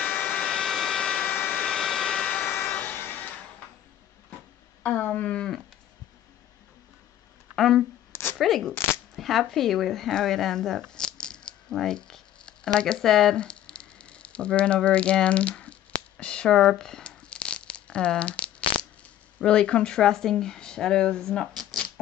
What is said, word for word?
Um, I'm pretty happy with how it ended up. Like, like I said, over and over again, sharp, uh, really contrasting shadows. It's not